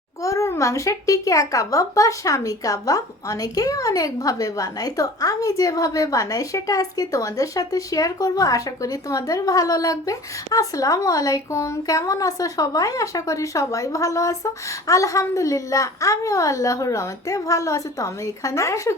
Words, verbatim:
গরুর মাংসের টিকিয়া কাবাব বা স্বামী কাবাব অনেকেই অনেকভাবে বানায়। তো আমি যেভাবে বানাই সেটা আজকে তোমাদের সাথে শেয়ার করব। আশা করি তোমাদের ভালো লাগবে। আসসালামু আলাইকুম, কেমন আছো সবাই? আশা করি সবাই ভালো আছো। আলহামদুলিল্লাহ আমিও আল্লাহর রহমতে ভালো আছি। তো আমি এখানে